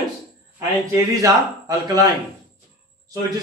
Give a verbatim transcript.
and cherries are alkaline. So it is